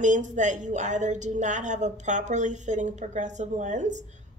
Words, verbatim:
means that you either do not have a properly fitting progressive lens